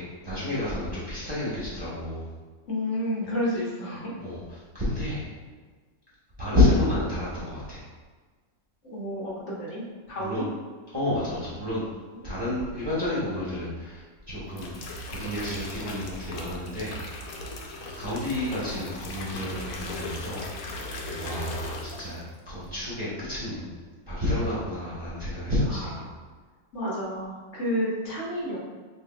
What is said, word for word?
나중에 가서 보면 좀 비싸게 느껴지더라고. 어, 근데 바르셀로나는 달랐던 것 같아. 물론, 어, 맞아, 맞아. 물론 다른 일반적인 건물들은 조금 분위기에서 느낌 있는 것들이 많은데 가우디가 지은 건물들에 대해서 와, 진짜 건축의 끝은 바르셀로나구나라는 생각을 했었지. 맞아. 그 창의력.